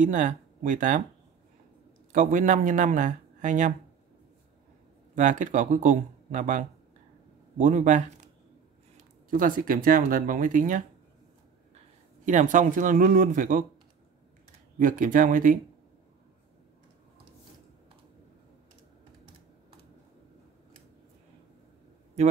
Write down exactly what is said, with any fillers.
chín là mười tám. Cộng với năm nhân năm là hai mươi lăm. Và kết quả cuối cùng là bằng bốn mươi ba. Chúng ta sẽ kiểm tra một lần bằng máy tính nhé. Khi làm xong chúng ta luôn luôn phải có việc kiểm tra máy tính.